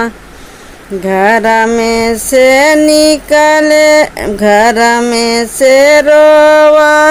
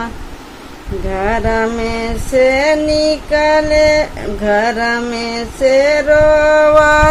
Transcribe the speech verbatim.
घर में से निकले घर में से रोवा